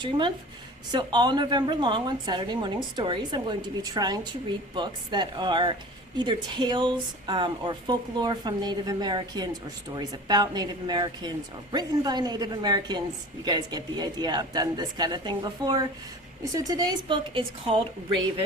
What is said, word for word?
Month. So all November long on Saturday Morning Stories, I'm going to be trying to read books that are either tales um, or folklore from Native Americans or stories about Native Americans or written by Native Americans. You guys get the idea. I've done this kind of thing before. So today's book is called Raven.